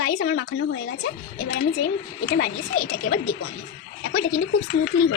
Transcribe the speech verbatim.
Guys আমার মাখানো হয়ে গেছে। এবার আমি যে এটা বানিয়েছি এটাকে এবার দেবো আমি। দেখো এটা কিন্তু খুব স্মুথলি